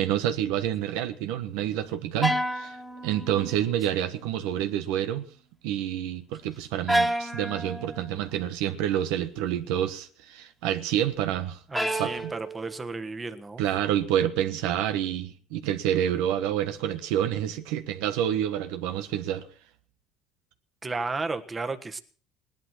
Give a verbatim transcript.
menos así lo hacen en el reality, ¿no? En una isla tropical. Entonces me llevaré así como sobres de suero, y porque pues para mí es demasiado importante mantener siempre los electrolitos al cien para, Al pa- cien para poder sobrevivir, ¿no? claro, y poder pensar y, y que el cerebro haga buenas conexiones, que tenga sodio para que podamos pensar. Claro, claro que sí.